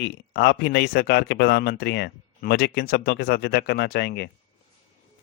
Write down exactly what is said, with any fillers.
आप ही नई सरकार के प्रधानमंत्री हैं, मुझे किन शब्दों के साथ विदा करना चाहेंगे?